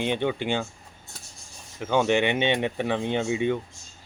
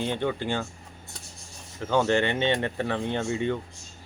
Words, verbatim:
ਝੋਟੀਆਂ ਦਿਖਾਉਂਦੇ ਰਹਿੰਦੇ ਆ ਨਿਤ ਨਵੀਆਂ ਵੀਡੀਓ।